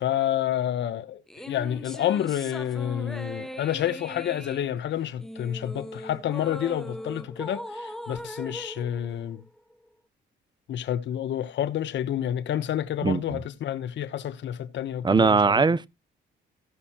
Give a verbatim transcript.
ف يعني الأمر into آه، أنا شايفه حاجة أزلية، حاجة مش هت مش هتبطل حتى المرة دي لو بطلت وكده. بس مش آه، مش هت... الحوار ده مش هيدوم يعني، كام سنة كده مم. برضو هتسمع إن في حصل خلافات تانية وكده ومش انا عارف إيه. عارف